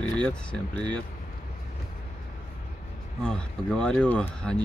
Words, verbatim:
Привет, всем привет. О, поговорю о